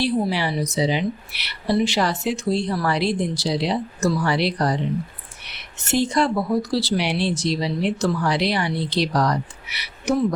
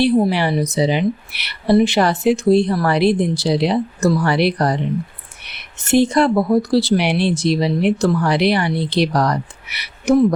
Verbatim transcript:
हूँ मैं अनुसरण, अनुशासित हुई हमारी दिनचर्या तुम्हारे कारण। सीखा बहुत कुछ मैंने जीवन में तुम्हारे आने के बाद। तुम